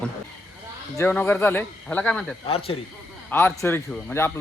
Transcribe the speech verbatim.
जेवण वगैरे झाले. ह्याला काय म्हणतात? आर्चरी. आर्चरी खेळ म्हणजे आपलं